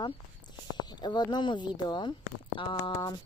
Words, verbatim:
в одному відео.